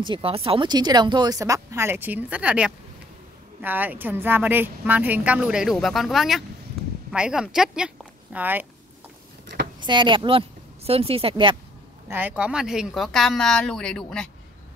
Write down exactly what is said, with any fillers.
Chỉ có sáu mươi chín triệu đồng thôi, Spark hai không chín rất là đẹp. Đấy, trần da ba D, màn hình cam lùi đầy đủ bà con các bác nhé. Máy gầm chất nhé. Đấy. Xe đẹp luôn, sơn xi sạch đẹp. Đấy, có màn hình, có cam lùi đầy đủ này.